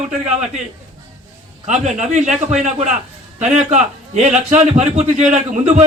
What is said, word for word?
ఉంటుంది కాబట్టి కాబట్టి నవీన్ లేకపోయినా కూడా తన యొక్క ఏ లక్ష్యాన్ని పరిపూర్తి చేయడానికి ముందు